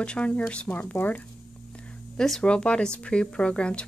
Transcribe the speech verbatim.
Switch on your smartboard. This robot is pre-programmed to